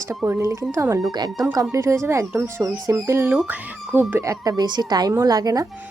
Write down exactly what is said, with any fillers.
ড্রেসটা পরে নিলে কিন্তু আমার লুক একদম কমপ্লিট হয়ে যাবে। একদম সিম্পল লুক, খুব একটা বেশি টাইমও লাগে না।